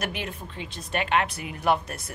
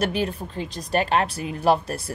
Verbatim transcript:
The Beautiful Creatures deck. I absolutely love this.